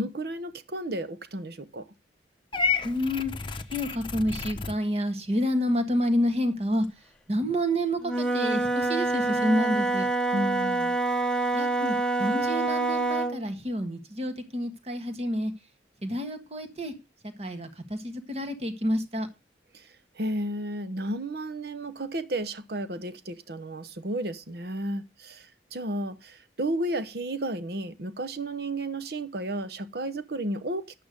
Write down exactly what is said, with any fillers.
どのくらいの期間で起きたんでしょうか？うーん、木を囲む習慣や集団のまとまりの変化は何万年もかけて少しずつ進んだんです。うーん。約よんじゅうまん年前から火を日常的に使い始め、世代を超えて社会が形作られていきました。へえ、何万年もかけて社会ができてきたのはすごいですね。じゃあ、道具や火以外に昔の人間の進化や社会づくりに大きく